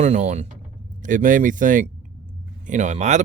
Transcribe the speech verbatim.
and on. It made me think, you know, am I the